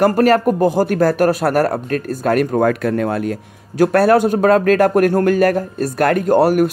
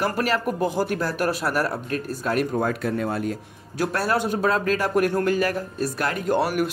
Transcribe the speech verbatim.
Company आपको बहुत ही बेहतर और शानदार अपडेट इस गाड़ी में प्रोवाइड करने वाली है। जो पहला और सबसे बड़ा अपडेट आपको देखने को मिल जाएगा, इस गाड़ी की ऑल न्यू